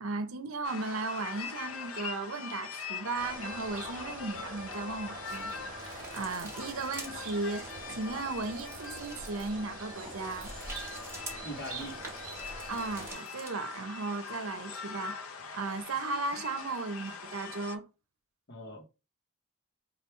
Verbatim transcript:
啊，今天我们来玩一下那个问答题吧。然后我先问你，然后你再问我这样子。啊，第一个问题，请问文艺复兴起源于哪个国家？意大利。啊，答对了。然后再来一题吧。啊，撒哈拉沙漠位于哪个大洲？呃，